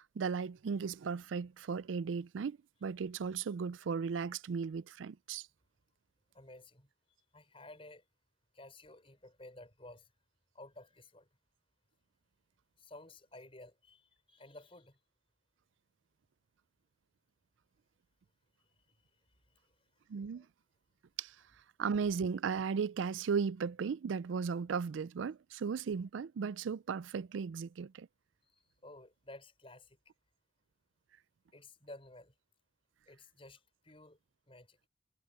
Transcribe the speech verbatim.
The lightning is perfect for a date night, but it's also good for relaxed meal with friends. Amazing. I had a Casio e Pepe that was out of this world. Sounds ideal. And the food, Amazing. I had a Casio e Pepe that was out of this world. So simple, but so perfectly executed. oh, that's classic. It's done well. It's just pure magic.